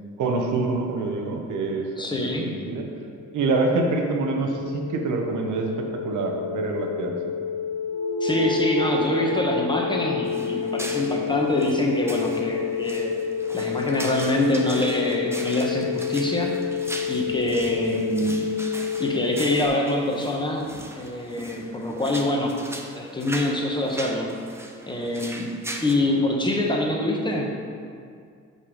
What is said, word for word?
Cono Sur, como yo digo, que es así Sí. increíble. Y la verdad es que el Perito Moreno sí que te lo recomiendo, es espectacular ver el glaciar. Sí, sí, no, yo he visto las imágenes y, y me parece impactante. Dicen que, bueno, que eh, las imágenes realmente no le, no le hacen justicia y que, y que hay que ir a verlo en persona, eh, por lo cual, bueno, estoy muy ansioso de hacerlo. Eh, ¿Y por Chile también estuviste?